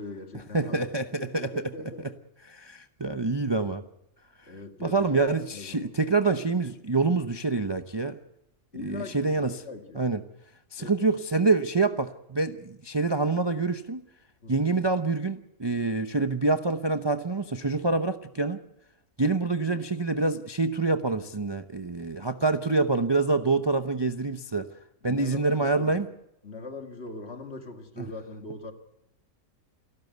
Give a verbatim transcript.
gerçekten var ya. Yani iyiydi ama. Evet, Bakalım gerçekten yani güzeldi. şi- tekrardan şeyimiz yolumuz düşer illaki ya. Ee, İlla ki, şeyden yanız. illa ki. Aynen. Sıkıntı yok. Sen de şey yap bak. Ben şeyde de hanımla da görüştüm. Hı hı. Yengemi de al bir gün. Ee, şöyle bir, bir haftalık falan tatil olursa çocuklara bırak dükkanı. Gelin burada güzel bir şekilde biraz şey turu yapalım sizinle. Ee, Hakkari turu yapalım. Biraz daha doğu tarafını gezdireyim size. Ben de Ne kadar izinlerimi güzel olur. ayarlayayım. Ne kadar güzel olur. Hanım da çok istiyor zaten Doğu